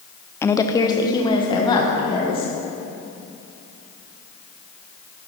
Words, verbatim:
And it appears that he wins their love because